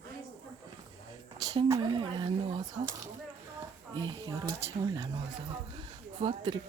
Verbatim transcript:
층을 나누어서 예, 여러 층을 나누어서 부엌들을